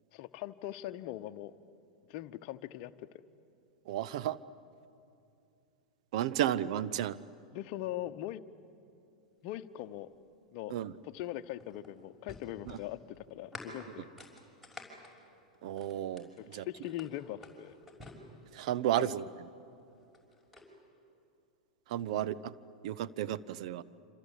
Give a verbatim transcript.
その完登したに問はもう全部完璧に合ってて。わあ。ワンチャンある、ワンチャン。で、その、もうい、もう一個も、の、うん、途中まで書いた部分も、書いた部分まで合ってたから、おお。奇跡的に全部合ってて。半分あるぞ。半分ある。あ、よかったよかった、それは。